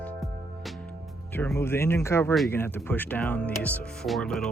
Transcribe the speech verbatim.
To remove the engine cover, you're going to have to push down these four little